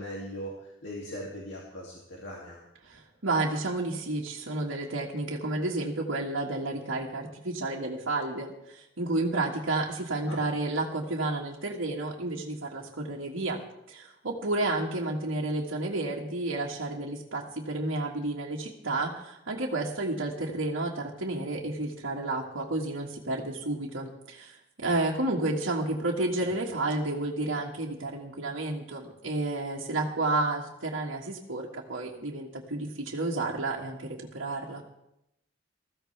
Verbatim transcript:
meglio le riserve di acqua sotterranea? Ma diciamo di sì, ci sono delle tecniche, come ad esempio quella della ricarica artificiale delle falde, in cui in pratica si fa Ah, entrare l'acqua piovana nel terreno invece di farla scorrere via. Oppure anche mantenere le zone verdi e lasciare degli spazi permeabili nelle città, anche questo aiuta il terreno a trattenere e filtrare l'acqua, così non si perde subito. Eh, comunque diciamo che proteggere le falde vuol dire anche evitare l'inquinamento e se l'acqua sotterranea si sporca poi diventa più difficile usarla e anche recuperarla.